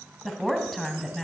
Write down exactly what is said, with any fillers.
The fourth time that